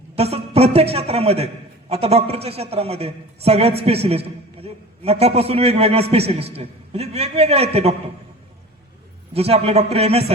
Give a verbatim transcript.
तसंच प्रत्येक क्षेत्रामध्ये, आता डॉक्टरच्या क्षेत्रामध्ये सगळ्यात स्पेशलिस्ट म्हणजे नकापासून वेगवेगळे स्पेशलिस्ट आहेत, म्हणजे वेगवेगळे आहेत ते डॉक्टर. जसे आपले डॉक्टर एम एस